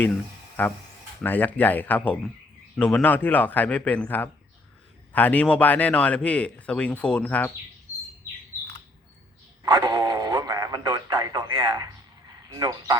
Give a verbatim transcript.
ปินครับนายยักษ์ใหญ่ครับผมหนุ่มบ้านนอกที่หลอกใครไม่เป็นครับฐานีโมบายแน่นอนเลยพี่สวิงฟูลครับโอ้โหแหมมันโดนใจตรงเนี้ยหนุ่มต่าง